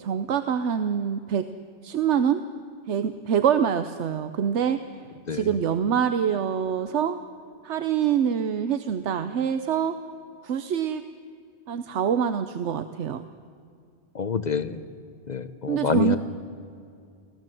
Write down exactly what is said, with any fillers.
정가가 한 백십만 원? 백, 백 얼마였어요. 근데 네. 지금 연말이어서 할인을 해준다 해서 구십, 한 사, 오만 원 준 것 같아요. 어 네. 네. 어 근데 많이 한 저는